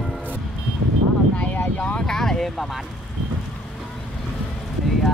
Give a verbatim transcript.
Hôm nay gió khá là êm và mạnh. Thì